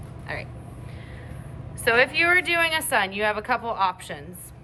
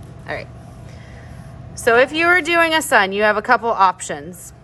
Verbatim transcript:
All right. So if you were doing a sun, you have a couple options.